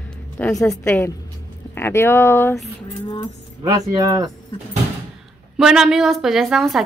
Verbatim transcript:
Entonces, este, adiós. Nos vemos. Gracias. Bueno amigos, pues ya estamos aquí.